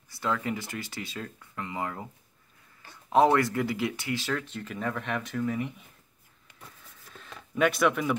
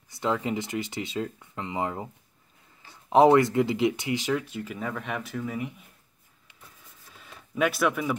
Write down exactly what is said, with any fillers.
Stark Industries t-shirt from Marvel. Always good to get t-shirts. You can never have too many. Next up in the